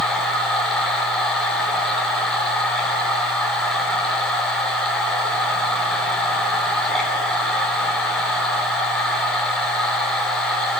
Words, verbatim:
(no speech)